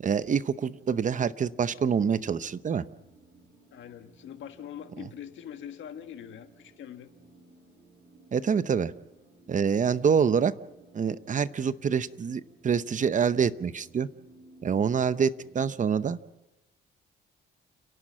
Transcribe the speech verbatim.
E, ilkokulda bile herkes başkan olmaya çalışır, değil mi? Aynen. Sınıf başkanı olmak bir prestij meselesi haline geliyor ya. Küçükken bile. E tabii tabii. E, yani doğal olarak e, herkes o prestiji, prestiji elde etmek istiyor. E, onu elde ettikten sonra da